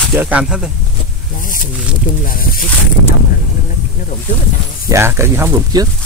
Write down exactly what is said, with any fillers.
Chở cam hết đi. Đó, thì nói chung là cái cam truyền thống là nó, nó, nó rụng trước. Dạ, cái truyền thống rụng trước.